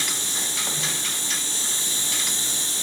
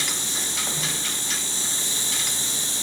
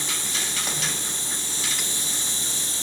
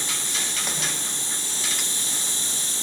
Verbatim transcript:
(no speech)